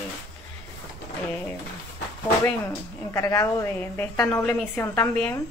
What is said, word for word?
eh, joven encargado de, de esta noble misión también.